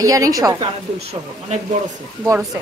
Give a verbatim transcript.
earring সহ অনেক বড় সেট বড় সেট